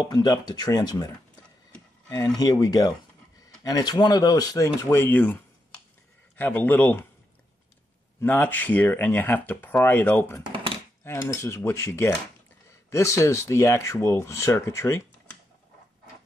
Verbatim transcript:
opened up the transmitter. And here we go. And it's one of those things where you have a little notch here and you have to pry it open. And this is what you get. This is the actual circuitry.